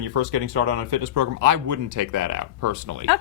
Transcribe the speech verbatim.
you're first getting started on a fitness program, I wouldn't take that out, personally. Okay.